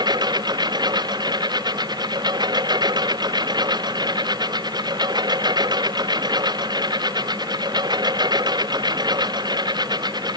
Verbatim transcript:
(no speech)